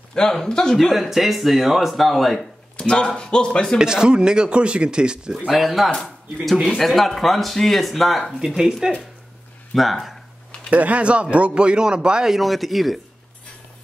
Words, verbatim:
Yeah, it's actually good. You can taste it, you know? It's not like... Not, a little spicy. It's food, nigga. Of course you can taste it. Like, it's not... You can too, taste it's it? not crunchy, it's not... You can taste it? Nah. Yeah, hands off, broke boy. You don't want to buy it, you don't get to eat it.